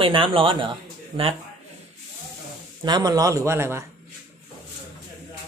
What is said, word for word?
ไม่น้ำร้อนเหรอนัดน้ำมันร้อนหรือว่าอะไรวะ